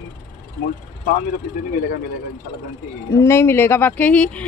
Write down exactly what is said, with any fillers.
साल में तो किसी नहीं मिलेगा मिलेगा इंशाल्लाह गारंटी नहीं मिलेगा वाकई ही।